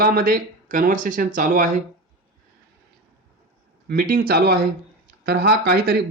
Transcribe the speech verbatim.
मध्ये कन्व्हर्सेशन चालू आहे, मीटिंग चालू आहे, तर हा काहीतरी